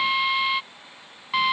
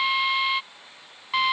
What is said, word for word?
(no speech)